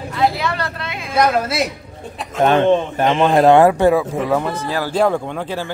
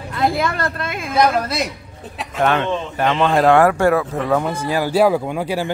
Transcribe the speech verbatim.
Al diablo traje. Diablo, vení. Te vamos a grabar, pero, pero lo vamos a enseñar al diablo, como no quieren ver.